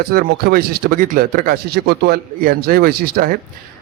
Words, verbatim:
त्याचं जर मुख्य वैशिष्ट्य बघितलं तर काशीचे कोतवाल यांचंही वैशिष्ट्य आहे